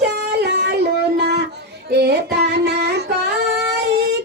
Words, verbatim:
चललू ना ए तना